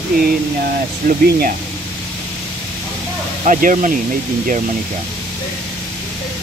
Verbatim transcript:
in uh, Slovenia. Ah, Germany. Made in Germany siya.